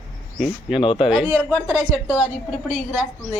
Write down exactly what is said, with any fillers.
నేను అవుతుంది అది ఎరగొడతారే చెట్టు అది ఇప్పుడు ఇప్పుడు ఎగిరేస్తుంది